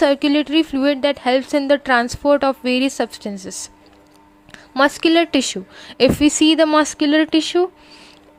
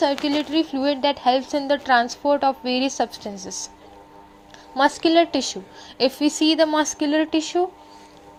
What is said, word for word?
circulatory fluid that helps in the transport of various substances. Muscular tissue. If we see the muscular tissue,